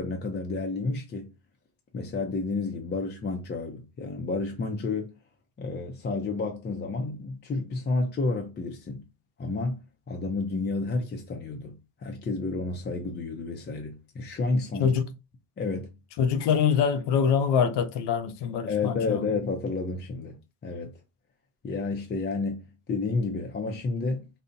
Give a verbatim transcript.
Ne kadar değerliymiş ki. Mesela dediğiniz gibi Barış Manço abi. Yani Barış Manço'yu e, sadece baktığın zaman Türk bir sanatçı olarak bilirsin. Ama adamı dünyada herkes tanıyordu. Herkes böyle ona saygı duyuyordu vesaire. E, şu anki sanat... Çocuk Evet. Çocuklara özel programı vardı, hatırlar mısın Barış Evet evet Manço? evet hatırladım şimdi. Evet. Ya işte yani dediğin gibi ama şimdi